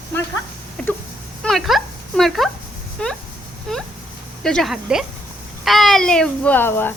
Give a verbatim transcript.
মার খা একটু, মার খা মার খা। হুম হুম, তো হাত দে। আলে বাবা।